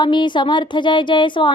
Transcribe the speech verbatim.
स्वामी समर्थ जय जय स्वामी।